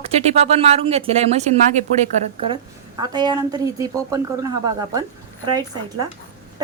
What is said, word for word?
चे टिपा पण मारून घेतलेला आहे मशीन मागे पुढे करत करत. आता यानंतर ही झिप ओपन करून हा भाग आपण राईट साईडला